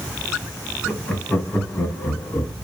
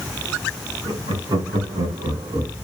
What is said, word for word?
(no speech)